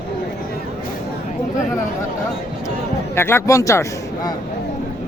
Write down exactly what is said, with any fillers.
এক লাখ পঞ্চাশ।